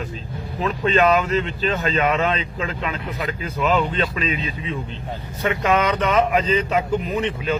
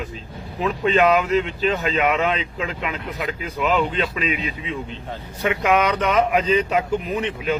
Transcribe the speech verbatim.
ਸੀ। ਹੁਣ ਪੰਜਾਬ ਦੇ ਵਿੱਚ ਹਜ਼ਾਰਾਂ ਏਕੜ ਕਣਕ ਸੜ ਕੇ ਸਵਾਹ ਹੋ ਗਈ, ਆਪਣੇ ਏਰੀਏ 'ਚ ਵੀ ਹੋ ਗਈ। ਸਰਕਾਰ ਦਾ ਅਜੇ ਤੱਕ ਮੂੰਹ ਨਹੀਂ ਖੁੱਲਿਆ।